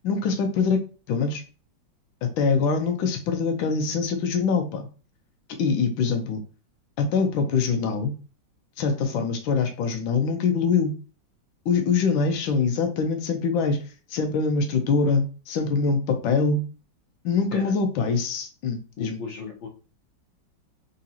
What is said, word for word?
nunca se vai perder, pelo menos até agora, nunca se perdeu aquela essência do jornal, pá. E, e, por exemplo, até o próprio jornal, de certa forma, se tu olhas para o jornal, nunca evoluiu. Os, os jornais são exatamente sempre iguais, sempre a mesma estrutura, sempre o mesmo papel, nunca É. mudou, pá. Isso, hum, diz-me. O, jor- o-